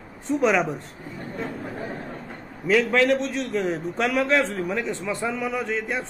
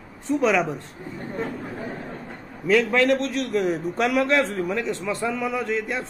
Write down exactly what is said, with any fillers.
શું બરાબર છે? મેં એક ભાઈને પૂછ્યું કે દુકાનમાં ક્યાં સુધી, મને કે સ્મશાનમાં ન જઈએ ત્યાં